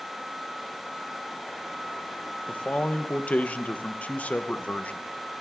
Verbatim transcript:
The following quotations are from two separate versions.